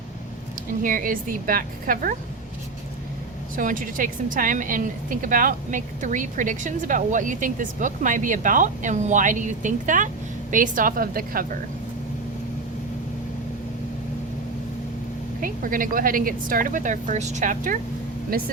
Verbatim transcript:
And here is the back cover. So I want you to take some time and think about, make three predictions about what you think this book might be about and why do you think that based off of the cover. Okay, we're going to go ahead and get started with our first chapter, Missus